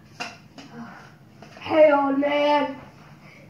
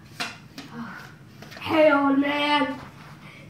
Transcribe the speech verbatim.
Hell, man.